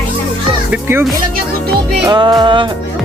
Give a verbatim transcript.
Beef cubes? Ah... Uh,